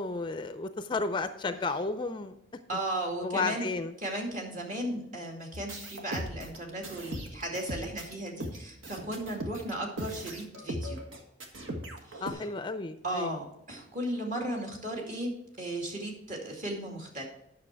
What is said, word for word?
و وتسهروا بقى تشجعوهم آه، وكمان وبعدين؟ كمان كان زمان آآ ما كانش في بقى الإنترنت والحداثة اللي إحنا فيها دي، فكنا نروح نأجر شريط فيديو. آه، حلو أوي، أيوه. آه، كل مرة نختار إيه، آآ شريط فيلم مختلف.